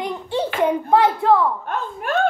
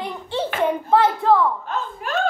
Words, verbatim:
being eaten by dogs. Oh no!